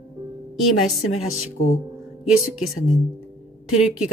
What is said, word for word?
이 말씀을 하시고 예수께서는 들을 귀가